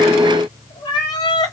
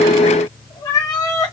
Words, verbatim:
(no speech)